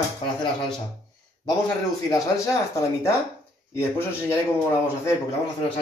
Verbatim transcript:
para hacer la salsa. Vamos a reducir la salsa hasta la mitad y después os enseñaré cómo la vamos a hacer, porque la vamos a hacer una salsa